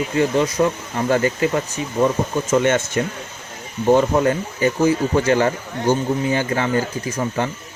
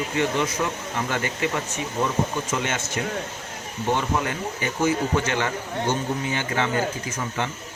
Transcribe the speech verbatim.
প্রিয় দর্শক, আমরা দেখতে পাচ্ছি বরপক্ষ চলে আসছেন। বর হলেন একই উপজেলার গুমগুমিয়া গ্রামের কৃতি সন্তান